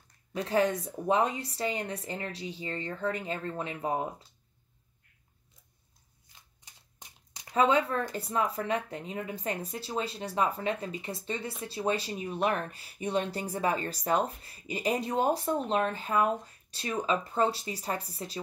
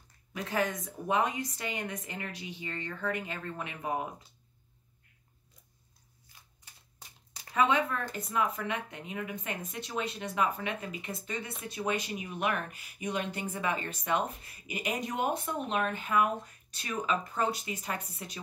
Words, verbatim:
Because while you stay in this energy here, you're hurting everyone involved. However, it's not for nothing. You know what I'm saying? The situation is not for nothing, because through this situation you learn. You learn things about yourself, and you also learn how to approach these types of situations.